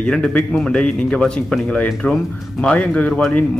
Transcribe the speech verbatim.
இரண்டு பிக் மூமெண்டை நீங்க வாட்சிங் பண்ணீங்களா என்றும், மயங்க் அகர்வாலின்